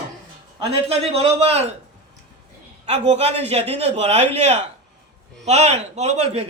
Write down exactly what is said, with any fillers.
અને એટલાથી બરોબર આ ગોકાને શેઠીને ભરાવી લે પણ બરોબર ભેગા